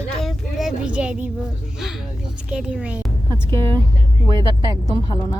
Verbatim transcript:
পুরো ভিজে দিব আজকে ওয়েদারটা একদম ভালো না।